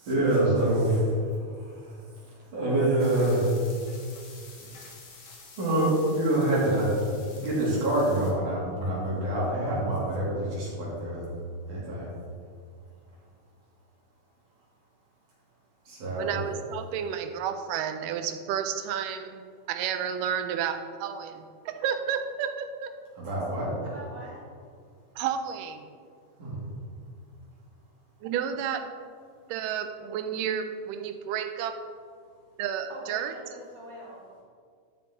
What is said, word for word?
Здравия, здоровья. I mean, uh, uh, you know, I had to get this garden going out when I moved out. They had one there, but it just wasn't good. Anything. So. When I was helping my girlfriend, it was the first time I ever learned about hoeing. About what? About what? Hoeing. Hmm. You know that the when you when you break up the dirt.